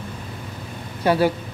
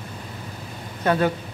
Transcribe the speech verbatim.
像这